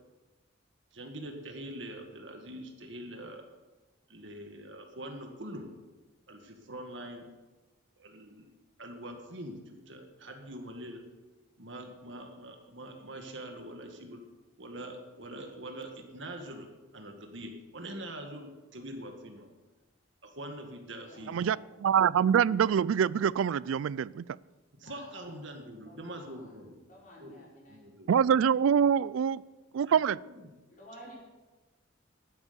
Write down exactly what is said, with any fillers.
عشان كده التحية لعبد العزيز، تحية لاخواننا كلهم اللي في فرونت لاين الواقفين حد يوم الليله ما ما ما ما شالوا ولا شبر ولا ولا ولا اتنازلوا عن القضيه، ونحن عزول كبير واقفين اخواننا في الدافي. اما جاك همدان دغلو بيجا بيجا كومراد يومين ديل بيتا فوق همدان دغلو دمازو ما زال او او كومراد